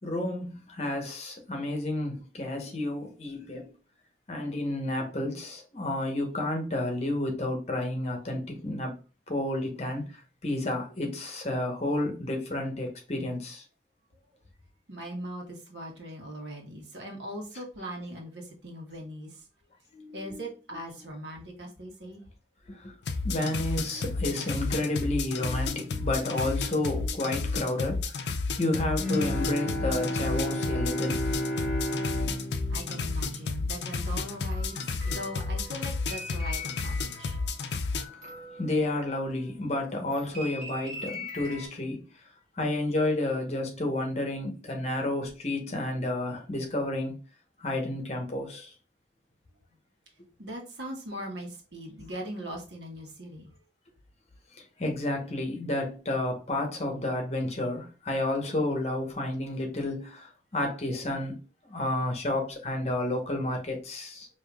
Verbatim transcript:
Rome has amazing Casio e-pep, and in Naples, uh, you can't uh, live without trying authentic Napolitan pizza. It's a whole different experience. My mouth is watering already. So I'm also planning on visiting Venice. Is it as romantic as they say? Venice is incredibly romantic but also quite crowded. You have to embrace the chaos a little. I can imagine. The gondola rides, though I feel like that's a rite of passage. They are lovely but also a bit touristy. I enjoyed uh, just wandering the narrow streets and uh, discovering hidden campos. That sounds more my speed, getting lost in a new city. Exactly, that uh, parts of the adventure. I also love finding little artisan uh, shops and uh, local markets.